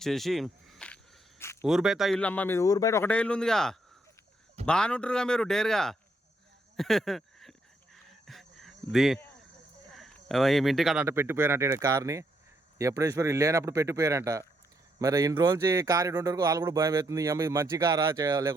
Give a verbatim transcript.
చేసి ఊరు బయట ఇల్లు అమ్మ మీది ఊరు బయట ఒకటే ఇల్లు ఉందిగా బాగానే ఉంటారుగా మీరు డేర్గా దీ ఈ ఇంటికాడ అంట పెట్టిపోయారంట కార్ని ఎప్పుడు వేసిపోయారు ఇల్లు లేనప్పుడు పెట్టిపోయారంట మరి ఇన్ని రోజు నుంచి కారు ఇటు ఉంటారు వాళ్ళు కూడా భయం అవుతుంది అమ్మ ఇది మంచి కారా లేకపోతే